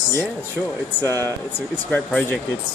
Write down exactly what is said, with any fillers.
Yeah, sure. It's uh, it's a, it's a great project. It's